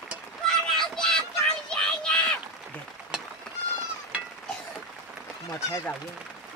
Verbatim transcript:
我抬咋用？